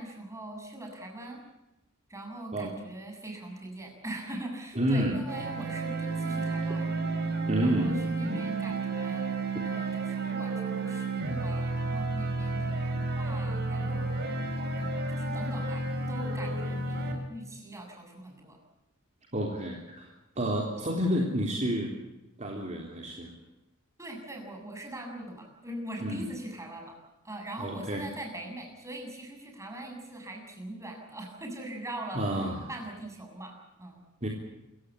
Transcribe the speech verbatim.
时候去了台湾，然后感哇，觉非常推荐。对，因嗯为我是第一次去台湾，然后去嗯那边感觉，嗯，就是不管从食物啊，然后那边的文化，还有就是等等吧，都感觉比预期要超出很多。，OK，呃，方便问你是大陆人还是？对对，我我是大陆的嘛，就是我是第一次去台嗯湾嘛，呃，然后我现在在，OK，北美，所以其实去台湾一次还挺远的，就是绕了啊，半个地球嘛，嗯。